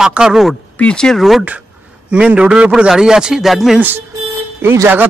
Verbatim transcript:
পাকা রোড, পিচের road, main রোডের উপরে দাঁড়িয়ে আছি। দ্যাট মিন্স এই জায়গা